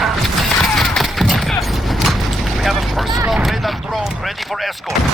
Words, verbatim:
We have a personal radar drone ready for escort.